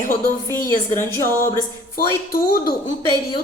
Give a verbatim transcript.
rodovias, grandes obras. Foi tudo um período